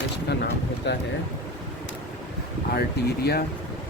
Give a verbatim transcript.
इसका नाम होता है आर्टीरिया